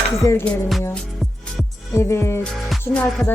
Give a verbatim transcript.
güzel görünüyor. Evet. Şimdi arkadaşlar